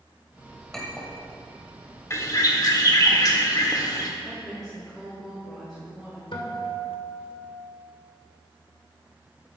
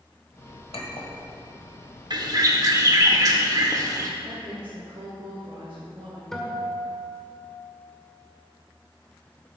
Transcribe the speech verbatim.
That makes a cold milk rise warm.